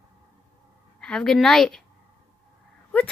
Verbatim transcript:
Have a good night.